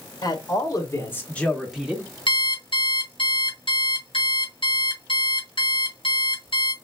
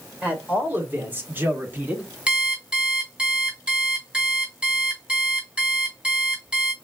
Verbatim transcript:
At all events, Joe repeated.